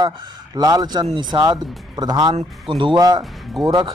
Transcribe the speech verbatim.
Lalchand Nishad Pradhan कुंधुआ, Gorakh